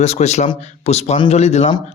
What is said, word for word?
Request করেছিলাম, পুষ্পাঞ্জলি দিলাম।